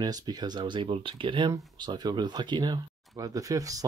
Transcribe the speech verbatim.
because I was able to get him, so I feel really lucky now. But the fifth